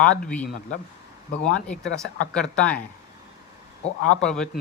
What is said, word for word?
बाद भी मतलब भगवान एक तरह से अकर्ता हैं, वो अप्रवृत्त